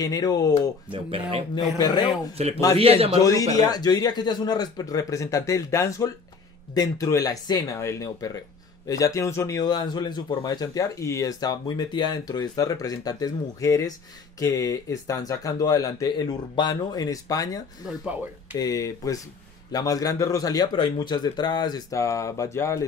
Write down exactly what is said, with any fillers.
género neoperreo. neoperreo. Se le podría llamar yo diría, yo diría que ella es una representante del dancehall dentro de la escena del neoperreo. Ella tiene un sonido dancehall en su forma de chantear y está muy metida dentro de estas representantes mujeres que están sacando adelante el urbano en España. Girl power. Eh, pues la más grande es Rosalía, pero hay muchas detrás. Está Bayal,